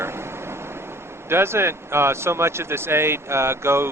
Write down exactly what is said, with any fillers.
Doesn't uh, so much of this aid uh, go